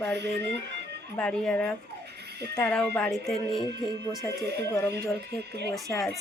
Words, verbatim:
পারবেনি বাড়িওয়ালা, তারাও বাড়িতে নেই, এই বসে আছে, একটু গরম জল খেয়ে একটু বসে আছে।